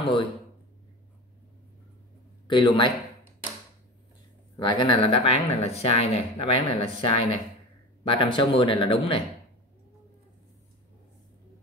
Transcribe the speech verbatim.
mươi ki lô mét. Vậy cái này là đáp án này là sai nè, đáp án này là sai nè, ba trăm sáu mươi này là đúng nè.